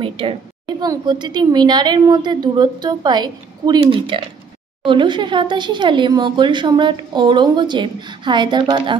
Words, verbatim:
Metre এবং প্রতিটি মিনারের মধ্যে দূরত্ব প্রায় কুড়ি মিটার। ষোলোশো সাতাশি সালে মোগল সম্রাট ঔরঙ্গজেব হায়দ্রাবাদ